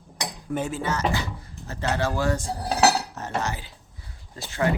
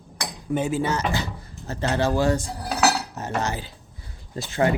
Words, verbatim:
Maybe not. I thought I was. I lied. Let's try to